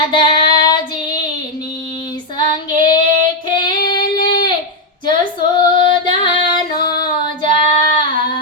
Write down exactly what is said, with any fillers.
દાદાજીની સંગે ખેલે જશોદાનો જા